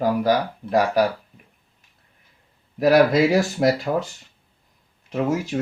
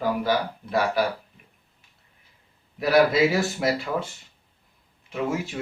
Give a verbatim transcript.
from the data. There are various methods through which we